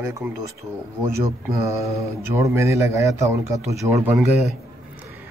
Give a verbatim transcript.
वालेकुम दोस्तों, वो जो जोड़ मैंने लगाया था उनका तो जोड़ बन गया है।